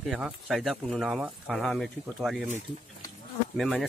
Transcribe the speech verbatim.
आपके यहाँ सईदा पुरनामा थाना अमेठी कोतवाली अमेठी में मैंने